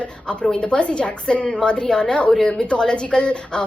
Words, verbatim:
அப்புறம் இந்த பர்சி ஜாக்சன் மாதிரியான ஒரு மித்தாலஜிக்கல்